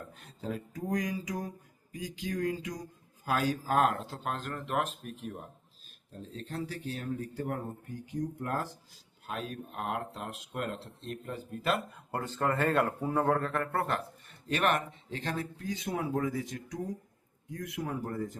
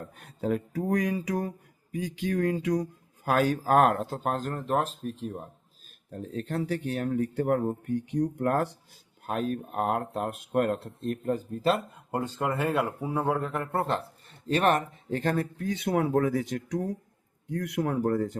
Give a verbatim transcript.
তাহলে two into P Q into five আর অর্থাৎ পাঁচ জনের দশ পি কিউ আর। তাহলে এখান থেকে আমি লিখতে পারবো পি কিউ প্লাস ফাইভ আর তার স্কোয়ার অর্থাৎ এ প্লাস বি তার হোল স্কোয়ার হয়ে গেল পূর্ণবর্গ আকারে প্রকাশ। এবার এখানে পি সমান বলে দিয়েছে টু, কিউ সমান বলে দিয়েছে